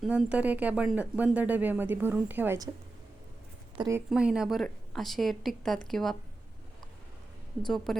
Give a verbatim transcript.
नंतर एक या बंद बंद डब्यामध्ये भरून ठेवायचे, तर एक महिनाभर असे टिकतात किंवा जोपर्यंत